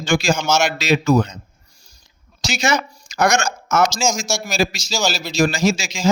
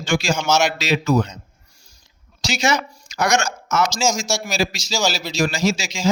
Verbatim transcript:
जो कि हमारा डे टू है। ठीक है, अगर आपने अभी तक मेरे पिछले वाले वीडियो नहीं देखे हैं